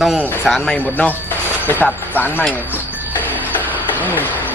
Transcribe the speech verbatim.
ต้องสารใหม่หมดเนาะไปตัดสารใหม่